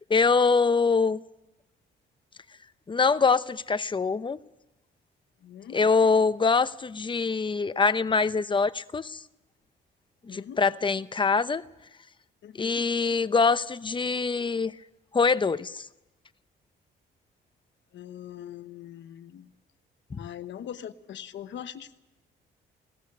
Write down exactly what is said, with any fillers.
Eu não gosto de cachorro. Eu gosto de animais exóticos, de para ter em casa, e gosto de roedores. Hum, ai, não gostar do cachorro, eu acho